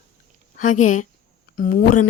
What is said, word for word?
ಹಾಗೆ ಮೂರನೇ